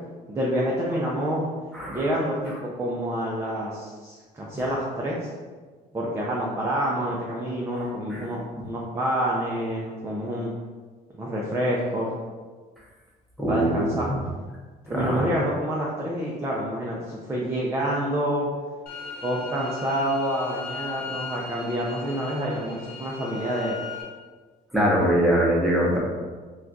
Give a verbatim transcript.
Del viaje terminamos llegando tipo como a las, casi a las tres, porque ajá, nos paramos en el camino, nos comimos unos, unos panes, tomamos un, unos refrescos para descansar. Terminamos llegando como a las tres y claro, imagínate, eso fue llegando, todos cansados, a bañarnos, a cambiarnos de una vez, ahí con una familia de... Claro, porque ya había llegado.